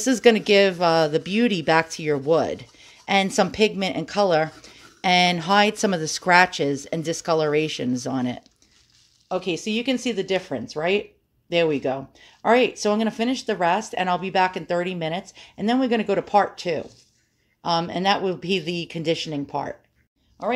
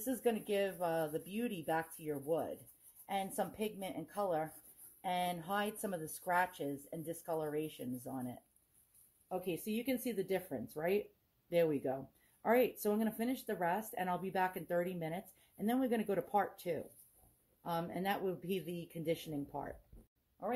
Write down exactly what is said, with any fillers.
This is going to give uh, the beauty back to your wood and some pigment and color and hide some of the scratches and discolorations on it. Okay, so you can see the difference, right? There we go. All right, so I'm going to finish the rest and I'll be back in thirty minutes. And then we're going to go to part two. Um, and that will be the conditioning part.